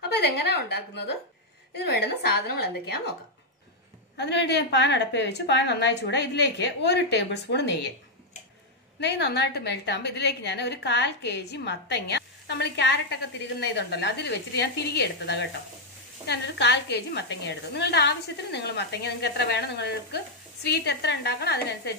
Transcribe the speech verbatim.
അപ്പോൾ ഇതെങ്ങനെയാണ് ഉണ്ടാക്കുന്നത്, ഇതിന് വേണ്ടുന്ന സാധനങ്ങൾ എന്തൊക്കെയാണെന്ന് നോക്കാം. അതിനുവേണ്ടി ഞാൻ പാൻ അടപ്പേ വെച്ച് പാൻ നന്നായി ചൂടാ. ഇതിലേക്ക് ഒരു ടേബിൾ സ്പൂൺ നെയ്യ്. നെയ്യ് നന്നായിട്ട് മെൽട്ടാകുമ്പോൾ ഇതിലേക്ക് ഞാൻ ഒരു കാൽ കെ ജി മത്തങ്ങ, നമ്മൾ ഈ ക്യാരറ്റൊക്കെ തിരികുന്ന ഇതുണ്ടല്ലോ അതിൽ വെച്ചിട്ട് ഞാൻ തിരികെ എടുത്തതാണ് കേട്ടോ. ഞാനൊരു കാൽ കെ ജി മത്തങ്ങ എടുത്തു. നിങ്ങളുടെ ആവശ്യത്തിന് നിങ്ങൾ മത്തങ്ങ നിങ്ങൾക്ക് എത്ര വേണം, നിങ്ങൾക്ക് സ്വീറ്റ് എത്ര ഉണ്ടാക്കണം അതിനനുസരിച്ച്